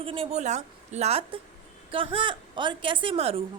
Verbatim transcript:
ने बोला, लात कहाँ और कैसे मारूं?